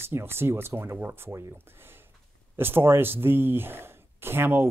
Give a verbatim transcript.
you know, see what's going to work for you. As far as the camo